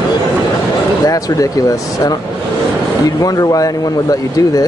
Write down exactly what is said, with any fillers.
That's ridiculous. I don't. You'd wonder why anyone would let you do this.